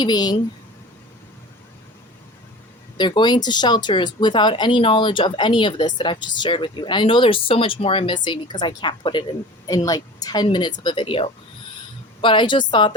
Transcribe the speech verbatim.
leaving, they're going to shelters without any knowledge of any of this that I've just shared with you. And I know there's so much more I'm missing because I can't put it in, in like ten minutes of a video. But I just thought that